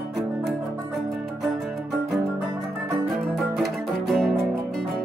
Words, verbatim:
(no speech)